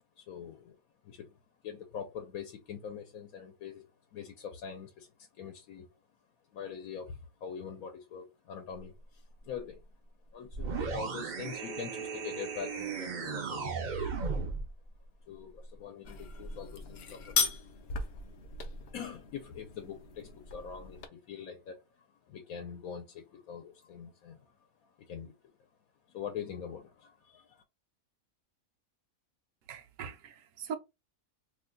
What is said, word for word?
So we should get the proper basic informations and basic basics of science, physics, chemistry, biology of how human bodies work, anatomy, everything. Once you get all those things, you can choose the career path you want to. First of all, we need to choose all those things properly. If if the book textbooks are wrong, if we feel like that, we can go and check with all those things, and we can do that. So, what do you think about it? So